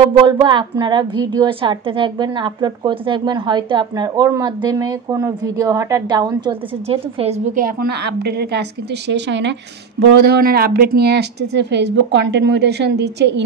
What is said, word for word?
তো বলবো আপনারা ভিডিও ছাড়তে থাকবেন, আপলোড করতে থাকবেন। হয়তো আপনার ওর মাধ্যমে কোনো ভিডিও হঠাৎ ডাউন চলতেছে, যেহেতু ফেসবুকে এখনও আপডেটের কাজ কিন্তু শেষ হয় না, বড় ধরনের আপডেট নিয়ে আসতেছে। ফেসবুক কন্টেন্ট মনিটাইজেশন দিচ্ছে,